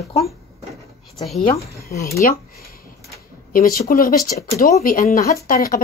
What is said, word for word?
لكم حتى هي ها هي. ما تشكلوا غير باش تاكدوا بان هذه الطريقه